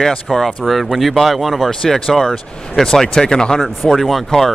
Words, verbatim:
gas car off the road. When you buy one of our C X Rs, it's like taking one hundred forty-one cars